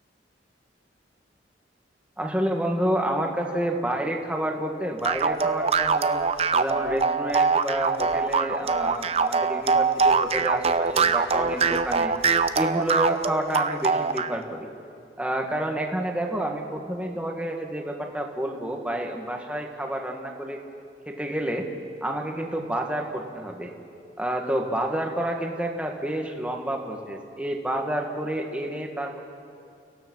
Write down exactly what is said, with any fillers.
আসলে বন্ধু আমার কাছে বাইরে খাবার বলতে বাইরের খাবারটা হলো যেমন রেস্টুরেন্ট বা হোটেলে, আমাদের ইউনিভার্সিটির হোটেলের আশেপাশে বা অনেক দোকানে এগুলো খাওয়াটা আমি বেশি প্রিফার করি। আহ, কারণ এখানে দেখো, আমি প্রথমেই তোমাকে যে ব্যাপারটা বলবো, বাই- বাসায় খাবার রান্না করে খেতে গেলে আমাকে কিন্তু বাজার করতে হবে। আহ, তো বাজার করা কিন্তু একটা বেশ লম্বা প্রসেস। এই বাজার করে এনে তারপর